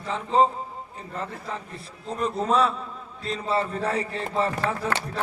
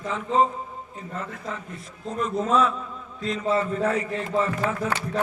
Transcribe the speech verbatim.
को इन राजस्थान की सड़कों में घुमा, तीन बार विधायक, एक बार सांसद।